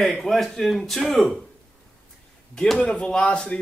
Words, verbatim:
Okay, question two. Given a velocity